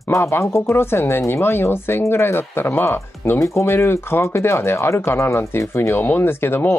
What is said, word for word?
まあバンコク路線ね、にまんよんせんえんぐらいだったらまあ飲み込める価格ではね、あるかななんていうふうに思うんですけども、